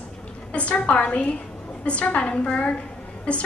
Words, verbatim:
Mister Farley, Mister Vandenberg,